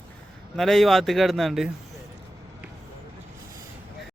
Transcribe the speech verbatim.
എന്നാലും ഈ ഭാഗത്ത് കിടന്നുണ്ട്.